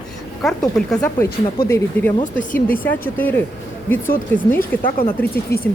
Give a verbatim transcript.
Картопелька запечена по дев'ять дев'яносто, сімдесят чотири відсотки знижки, так вона тридцять вісім